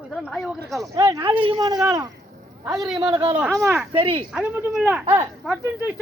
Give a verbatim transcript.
இதெல்லாம் நாய் வைக்கிற காலம். ஏய் நாகரிகமான காலம். நாகரிகமான காலம். ஆமா சரி. அது மட்டும் இல்ல பத்து